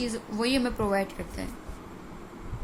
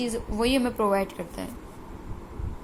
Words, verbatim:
चीज़ वही हमें प्रोवाइड करता है।